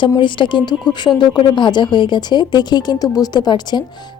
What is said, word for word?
কাঁচামরিচটা কিন্তু খুব সুন্দর করে ভাজা হয়ে গেছে, দেখেই কিন্তু বুঝতে পারছেন